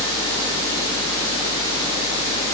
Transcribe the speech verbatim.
(no speech)